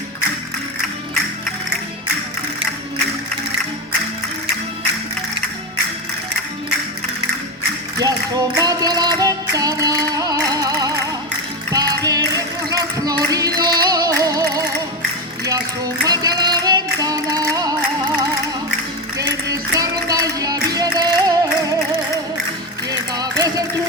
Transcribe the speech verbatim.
Y asómate a la ventana para ver el rosa florido. Y asómate a la ventana que nuestra ronda ya viene. Que a veces